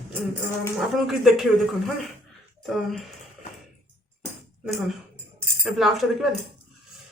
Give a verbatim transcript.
ତ ଆପଣଙ୍କୁ କିଛି ଦେଖେଇବି ଦେଖନ୍ତୁ ହେଲା। ତ ଦେଖନ୍ତୁ ଏ ବ୍ଲାଉଜଟା ଦେଖିପାରିଲେ